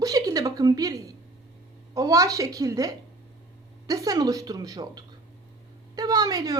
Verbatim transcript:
Bu şekilde bakın bir oval şekilde desen oluşturmuş olduk. Devam ediyoruz.